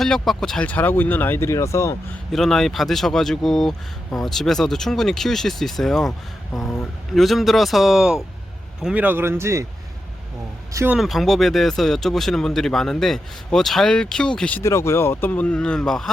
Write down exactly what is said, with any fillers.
탄력받고 잘 자라고 있는 아이들이라서 이런 아이 받으셔가지고 어, 집에서도 충분히 키우실 수 있어요. 어, 요즘 들어서 봄이라 그런지 어, 키우는 방법에 대해서 여쭤보시는 분들이 많은데 어, 잘 키우고 계시더라고요. 어떤 분은 막